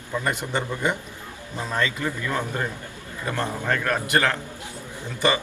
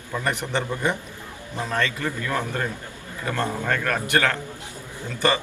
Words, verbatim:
పండగ సందర్భంగా మా నాయకులు మేము అందరం ఇక్కడ మా నాయకుడు అజ్జల ఎంత